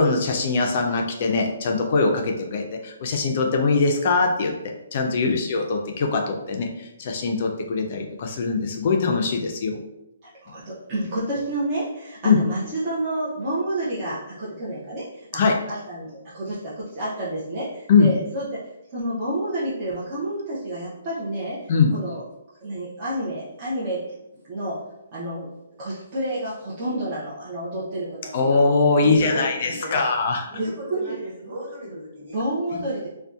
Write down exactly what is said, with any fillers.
写真屋さんが来てね、ちゃんと声をかけてくれて、お写真撮ってもいいですかって言って、ちゃんと許しを取って許可取ってね、写真撮ってくれたりとかするんですごい楽しいですよ。今年のね、あの松戸の盆踊りが去年かね、はい、あったの、今年だ今年あったんですね。うん、で、そうでその盆踊りって若者たちがやっぱりね、うん、この何アニメアニメのあのコスプレがほとんどなの、あの踊ってる子たちが。おー、いいじゃないですか。盆踊りで。